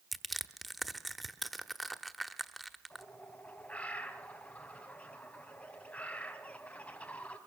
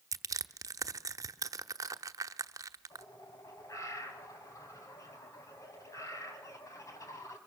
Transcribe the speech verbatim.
(no speech)